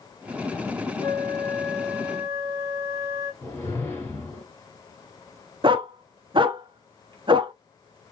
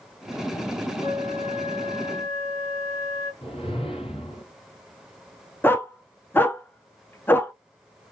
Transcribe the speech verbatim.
(no speech)